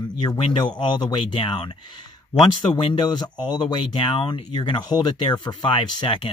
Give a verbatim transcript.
your window all the way down. Once the window's all the way down, you're going to hold it there for five seconds.